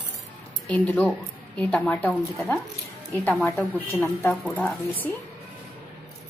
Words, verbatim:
ఇందులో ఈ టమాటా ఉంది కదా, ఈ టమాటా గుజ్జునంతా కూడా వేసి